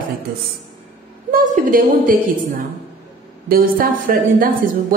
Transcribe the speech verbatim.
like this. Most people, they won't take it now. They will start threatening. That is